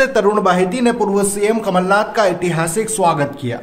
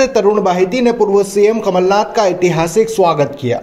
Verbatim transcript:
तरुण बाहिती ने पूर्व सीएम कमलनाथ का ऐतिहासिक स्वागत किया।